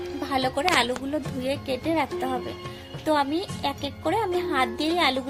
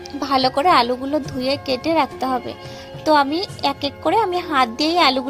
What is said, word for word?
ভালো করে আলুগুলো ধুয়ে কেটে রাখতে হবে। তো আমি এক এক করে আমি হাত দিয়েই আলুগুলো